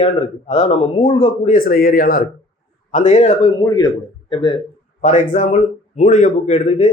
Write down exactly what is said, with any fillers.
இருக்கு, அதாவது நம்ம மூழ்கக்கூடிய சில ஏரியாலாம் இருக்குது. அந்த ஏரியாவில் போய் மூழ்கிடக்கூடாது. எப்படி ஃபார் எக்ஸாம்பிள் மூலிகை புக்கு எடுத்துக்கிட்டு